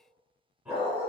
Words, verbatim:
(no speech)